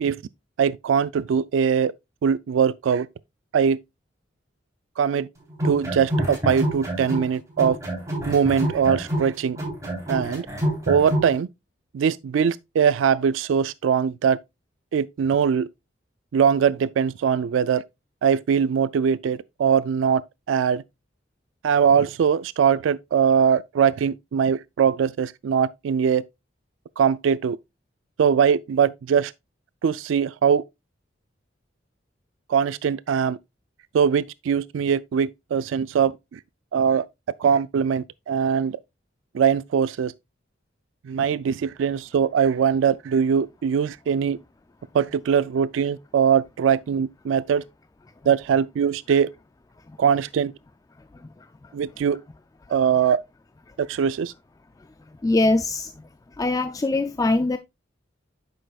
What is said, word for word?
If I can't do a full workout, I commit to just a five to ten minutes of movement or stretching, and over time this builds a habit so strong that it no l- longer depends on whether I feel motivated or not. And I've also started uh, tracking my progresses, not in a competitive so why but just to see how constant I am, so which gives me a quick uh, sense of uh, a compliment and reinforces my discipline. So I wonder, do you use any particular routines or tracking methods that help you stay constant with your uh, exercises? Yes, I actually find that